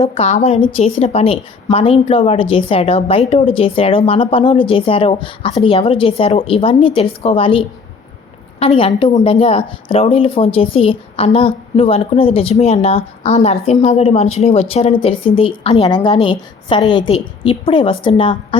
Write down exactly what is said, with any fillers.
కావాలని చేసిన పని మన ఇంట్లో వాడు చేశాడో, బయటోడు చేశాడో, మన పనులు చేశారో, అసలు ఎవరు చేశారో ఇవన్నీ తెలుసుకోవాలి అని అంటూ ఉండగా రౌడీలు ఫోన్ చేసి, అన్న నువ్వు అనుకున్నది నిజమే అన్న, ఆ నరసింహగడి మనుషులే వచ్చారని తెలిసింది అని అనగానే, సరే అయితే ఇప్పుడే వస్తున్నా